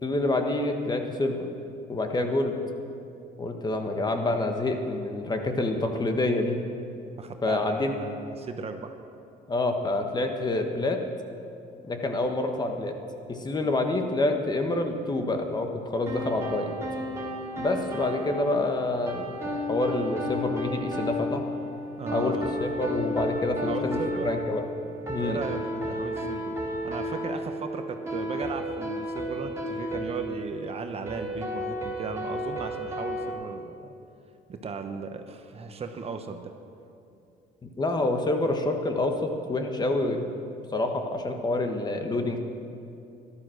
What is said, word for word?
اليوم اللي بعديه لعبت سيلفر وبعد كده جولد. قلت طب يا جدعان بقى انا زهقت من الرانكات التقليديه دي. أخدت فعديت. صدرك بقى. اه فطلعت بلات. ده كان اول مره اطلع بلات. السيزون اللي بعديه طلعت ايمرالد اتنين بقى اللي هو كنت خلاص داخل على الدايموند. بس بعد كده بقى حوار السيرفر ميدل ايست ده فتح. حولت اه السيرفر وبعد كده حاولت فضلت انزل في السيرفر. الرانك بقى. ايه امم رايك في حوار السيرفر؟ انا فاكر اخر فتره كنت باجي العب في السيرفر رانك تي في، كان يقعد يعلي عليا البيت وحاجات كده على ما اظن عشان احول السيرفر بتاع ال- الشرق الاوسط ده. لا هو سيرفر الشرق الاوسط وحش قوي بصراحه عشان حوار اللودنج